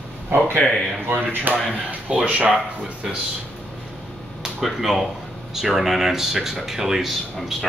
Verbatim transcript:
Okay, I'm going to try and pull a shot with this Quick Mill zero nine nine six Achilles. I'm starting